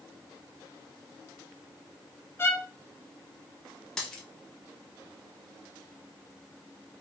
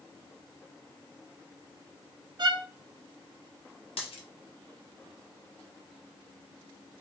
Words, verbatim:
(no speech)